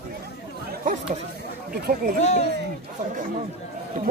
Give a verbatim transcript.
カスカス。と、そこの